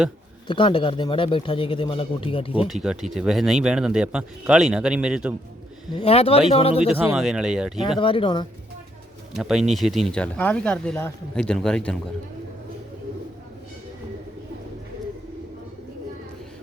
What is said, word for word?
ਤੇ ਘੰਟ ਕਰਦੇ ਮਾੜਾ ਬੈਠਾ ਜੇ ਕਿਤੇ ਮੰਨ ਲਾ ਕੋਠੀ ਕਾਠੀ ਕੋਠੀ ਕਾਠੀ ਤੇ ਵੈਸੇ ਨਹੀਂ ਬਹਿਣ ਦਿੰਦੇ ਆਪਾਂ ਕਾਹਲੀ ਨਾ ਕਰੀ ਮੇਰੇ ਤੋਂ ਐਤਵਾਰ ਹੀ ਡਾਉਣਾ ਵੀ ਦਿਖਾਵਾਂਗੇ ਨਾਲੇ ਯਾਰ ਠੀਕ ਆ ਐਤਵਾਰ ਹੀ ਡਾਉਣਾ ਆਪਾਂ ਇੰਨੀ ਛੇਤੀ ਨਹੀਂ ਚੱਲ ਆ ਵੀ ਕਰਦੇ ਲਾਸਟ ਇਧਰ ਨੂੰ ਕਰ ਇਧਰ ਨੂੰ ਕਰ